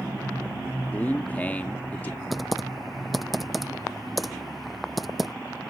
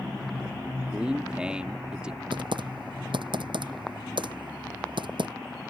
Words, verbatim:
Boom came, it didn't.